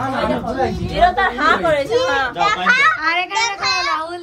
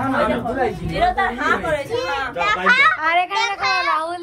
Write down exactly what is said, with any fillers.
আরে